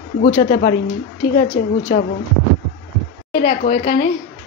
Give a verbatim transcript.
গুছাতে পারিনি, ঠিক আছে গুছাবো। এই দেখো এখানে